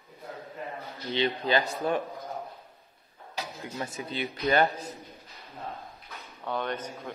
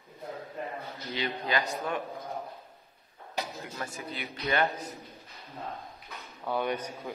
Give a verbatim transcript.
The U P S, look. Big massive U P S. All this equipment.